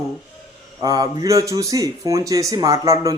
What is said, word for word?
video చూసి phone చేసి మాట్లాడడం